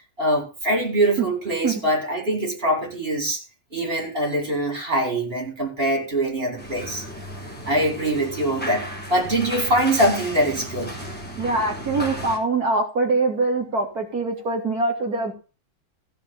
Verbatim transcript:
A very beautiful place, but I think its property is even a little high when compared to any other place. I agree with you on that. But did you find something that is good? Yeah, actually, we found a affordable property which was near to the